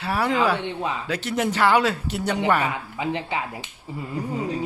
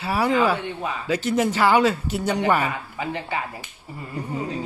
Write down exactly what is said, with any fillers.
เช้าเลยว่ะเดี๋ยวกินยันเช้าเลยกินยังหวานบรรยากาศอย่าง